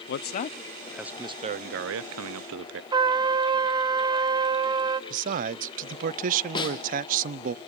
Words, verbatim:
What's that? Asked Miss Berengaria, coming up to the pair. Besides, to the partition were attached some bolts.